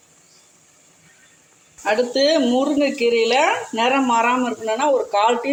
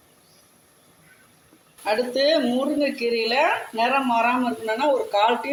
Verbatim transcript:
அடுத்து முருங்கைக்கீரையில் நிறம் மாறாமல் இருக்கணும்னா ஒரு கால் டீ